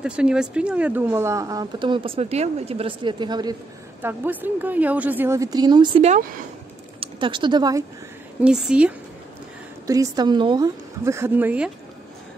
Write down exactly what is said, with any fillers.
Это все не воспринял, я думала, а потом он посмотрел эти браслеты и говорит: так, быстренько, я уже сделала витрину у себя, так что давай, неси, туристов много, выходные,